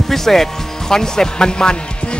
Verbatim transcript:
พิเศษคอนเซปต์มันๆที่